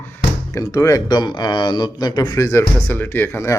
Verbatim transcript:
কিন্তু একদম নতুন একটা ফ্রিজের ফ্যাসিলিটি এখানে